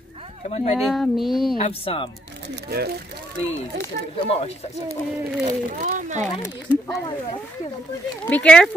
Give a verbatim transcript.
Come on, buddy. Yummy. Have some. Yeah. Please. Come on. She's like so far. Oh my. Be careful.